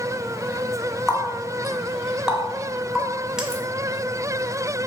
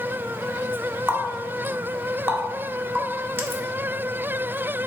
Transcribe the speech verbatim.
(no speech)